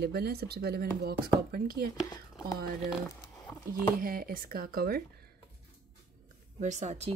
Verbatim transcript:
Available है। सबसे पहले मैंने बॉक्स को ओपन किया और ये है इसका कवर, वर्साची